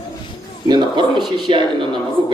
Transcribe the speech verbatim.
ನಿನ್ನ ಪರಮ ಶಿಷ್ಯ ಆಗಿ ನನ್ನ ಮಗು